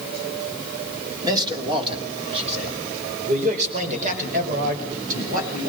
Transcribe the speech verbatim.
Mister Walton, she said, will you explain to Captain Everard to what